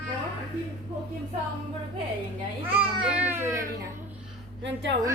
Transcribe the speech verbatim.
พวกกิมซองพวกแพร่อย่างไรจะทำได้ไม่ช่วยอะไรดีนะนั่นเจ้า